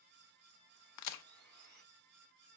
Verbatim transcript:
(no speech)